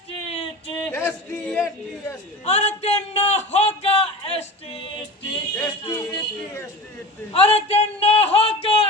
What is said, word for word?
अरे देना होगा एस टी टी, अरे देना होगा